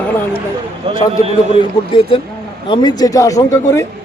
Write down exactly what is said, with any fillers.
শান্তিপূর্ণ করে রিপোর্ট দিয়েছেন। আমি যেটা আশঙ্কা করি